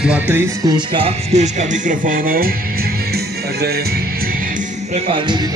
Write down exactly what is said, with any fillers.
dva, tri, skúška, skúška mikrofónov. Takže pre pár ľudí